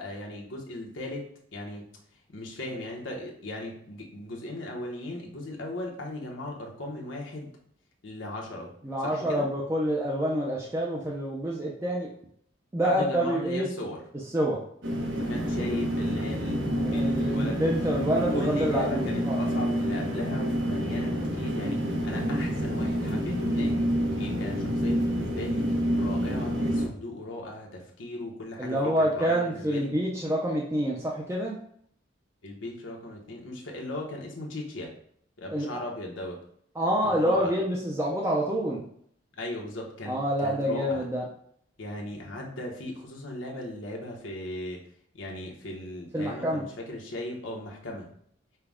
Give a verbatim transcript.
يعني الجزء الثالث يعني مش فاهم يعني انت يعني الجزئين الاولانيين الجزء الاول قاعد يجمعوا الارقام من واحد لعشرة لعشرة بكل الالوان والاشكال، وفي الجزء الثاني بقى كانوا ايه الصور الصور كان شايف الولد البنت والولد والراجل اللي على كانت اصعب اللي قبلها مليانه كتير. يعني انا احسن واحد حبيته هناك كان شخصيه بالنسبه لي رائعه، صدوقه رائع، تفكيره وكل حاجه، اللي هو كان في البيتش رقم اتنين صح كده؟ البيتش رقم اتنين مش فاكر اللي هو كان اسمه تشيتشيا بشعر ابيض دوت اه اللي هو بيلبس الزعبوط على طول. ايوه بالظبط كان اه لا ده جامد ده، يعني عدى فيه خصوصا اللعبه اللي لعبها في يعني في, في المحكمه مش فاكر الشايب او المحكمه